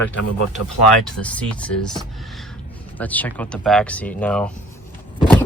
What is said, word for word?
I'm about to apply to the seats is, let's check out the back seat now.